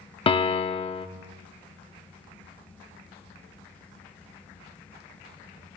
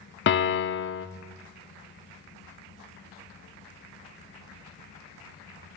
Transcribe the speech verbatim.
(no speech)